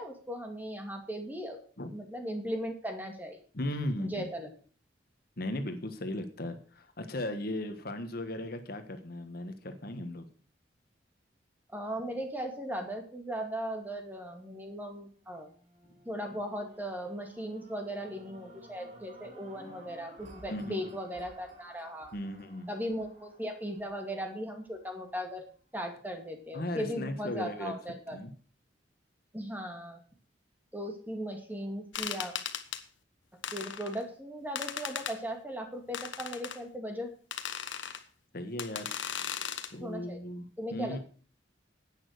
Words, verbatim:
उसको हमें यहाँ पे भी मतलब इम्प्लीमेंट करना चाहिए, हम्म हम्म, मुझे हम्म। ऐसा लगता नहीं नहीं, बिल्कुल सही लगता है। अच्छा, ये फंड्स वगैरह का क्या करना है, मैनेज कर पाएंगे हम लोग? है। अ, मेरे ख्याल से ज्यादा से ज्यादा अगर मिनिमम थोड़ा बहुत मशीन्स वगैरह लेनी होगी शायद, जैसे ओवन वगैरह, कुछ हम्म बेक वगैरह करना रहा, हम्म हम्म। कभी मोमोज या पिज्जा वगैरह भी हम छोटा मोटा अगर स्टार्ट कर देते हैं, हाँ यार, उसके भी स्नैक्स बहुत वगैरह का ज्यादा रख ऑर्डर सकते कर। हैं। हाँ, तो उसकी मशीन्स या फिर प्रोडक्ट्स में ज्यादा से ज्यादा पचास से लाख रुपए तक का मेरे ख्याल से बजट सही है यार। तो होना चाहिए। तुम्हें क्या हम्म लगता है?